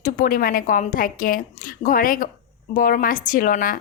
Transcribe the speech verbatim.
একটু পরিমাণে কম থাকে। ঘরে বড় মাছ ছিল না,